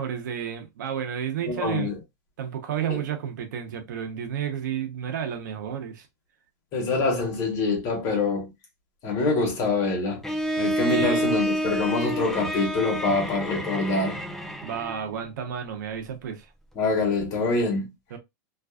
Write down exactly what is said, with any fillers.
Mejores de... Ah, bueno, Disney Channel No, tampoco había eh, mucha competencia, pero en Disney X D no era de las mejores. esa era sencillita, pero a mí me gustaba verla. Es que mira, si nos descargamos otro capítulo para recordar. Va, aguanta mano, me avisa pues. Hágale, todo bien.